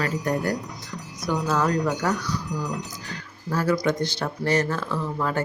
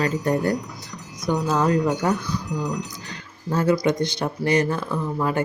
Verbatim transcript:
ನಡೀತಾ ಇದೆ. ಸೊ ನಾವಿವಾಗ ನಾಗರ ಪ್ರತಿಷ್ಠಾಪನೆಯನ್ನು ಮಾಡೋಕ್ಕೆ